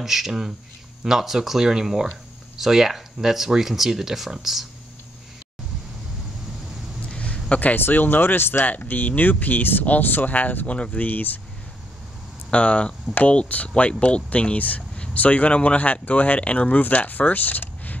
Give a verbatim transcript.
and not so clear anymore. So yeah, that's where you can see the difference. Okay, so you'll notice that the new piece also has one of these uh, bolt, white bolt thingies. So you're going to want to go ahead and remove that first,